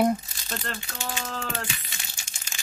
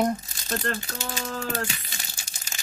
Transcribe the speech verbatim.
But of course.